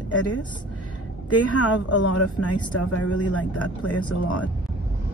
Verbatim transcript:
Edis. They have a lot of nice stuff. I really like that place a lot.